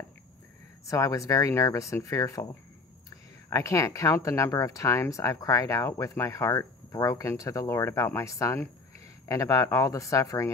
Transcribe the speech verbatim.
So I was very nervous and fearful. I can't count the number of times I've cried out with my heart broken to the Lord about my son and about all the suffering